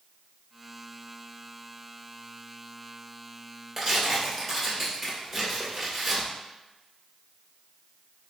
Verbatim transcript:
(no speech)